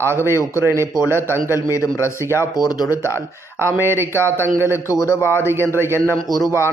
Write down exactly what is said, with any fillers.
ஆகவே உக்ரைனை போல தங்கள் மீதும் ரஷ்யா போர் தொடுத்தால் அமெரிக்கா தங்களுக்கு உதவாது என்ற எண்ணம் உருவான